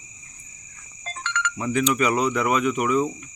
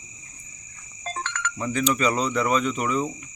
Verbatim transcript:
મંદિરનો પહેલો દરવાજો તોડ્યો